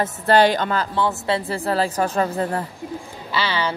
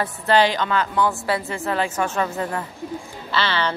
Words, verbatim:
Today I'm at Marks and Spencer's, so Lakeside Shopping Centre, and